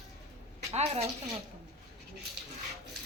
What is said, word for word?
ఆగరా అవసరం